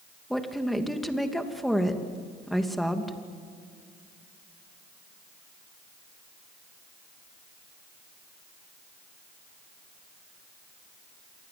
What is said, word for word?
"What can I do to make up for it?" I sobbed.